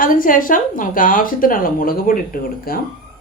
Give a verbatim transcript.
അതിനുശേഷം നമുക്ക് ആവശ്യത്തിനുള്ള മുളക് പൊടി ഇട്ട് കൊടുക്കാം.